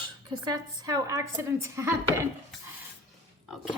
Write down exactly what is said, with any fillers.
because that's how accidents happen. Okay.